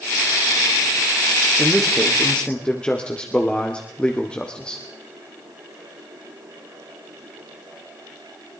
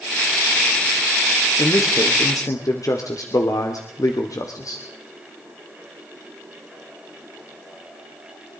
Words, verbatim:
In this case, instinctive justice belies legal justice.